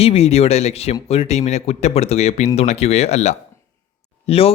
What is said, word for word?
ഈ വീഡിയോയുടെ ലക്ഷ്യം ഒരു ടീമിനെ കുറ്റപ്പെടുത്തുകയോ പിന്തുണയ്ക്കുകയോ അല്ല. ലോക